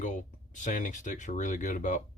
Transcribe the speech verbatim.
Gold sanding sticks are really good about